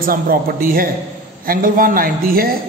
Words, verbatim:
sum property है, angle one ninety है